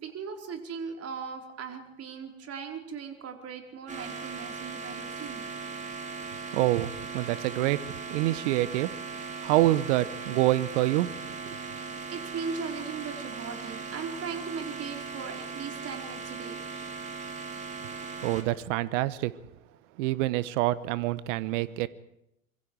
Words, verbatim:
Speaking of switching off, I have been trying to incorporate more mindfulness into my routine. Oh, well, that's a great initiative. How is that going for you? It's been challenging but rewarding. I'm trying to meditate for at least ten minutes a day. Oh, that's fantastic. Even a short amount can make it.